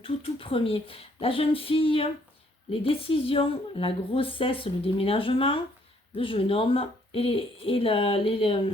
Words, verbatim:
tout tout premier. La jeune fille, les décisions, la grossesse, le déménagement, le jeune homme et, les, et la, les, les